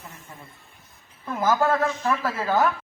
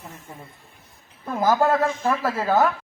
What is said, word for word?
तो वहां पर अगर करंट लगेगा